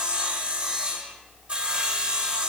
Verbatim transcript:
(no speech)